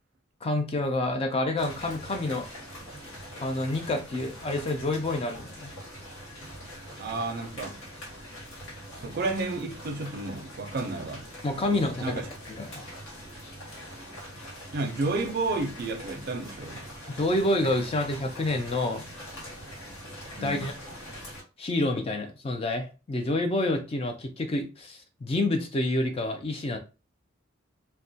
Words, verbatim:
環境が、だからあれが 神, 神のあのニカっていうあれそれジョイボーイになるんですね。ああなんかそこら辺行くとちょっともう分かんないわ。もう神のなんかなんかジョイボーイっていうやつがいたんでしょ。ジョイボーイが失ってひゃくねんの大事なヒーローみたいな存在で、ジョイボーイっていうのは結局人物というよりかは意志な